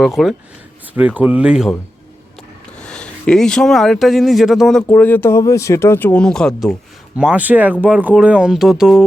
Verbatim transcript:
করে স্প্রে করলেই হবে। এই সময় আরেকটা জিনিস যেটা তোমাদের করে যেতে হবে সেটা হচ্ছে অনুখাদ্য। মাসে একবার করে অন্তত